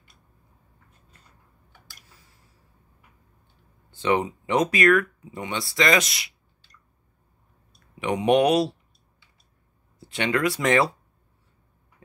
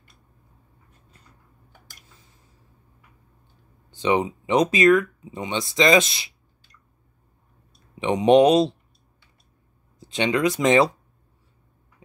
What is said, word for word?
So, no beard, no mustache, no mole. The gender is male.